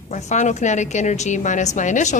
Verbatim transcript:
My final kinetic energy minus my initial